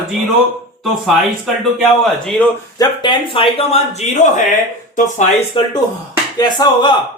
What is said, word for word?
Zero, तो five equal to क्या होगा जीरो। जब टेन फाइव का मान जीरो है तो फाइव इक्वल टू कैसा होगा